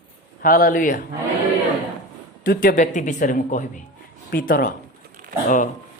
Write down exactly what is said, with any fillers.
Hallelujah. ତୃତୀୟ ବ୍ୟକ୍ତି ବିଷୟରେ ମୁଁ କହିବି, ପିତର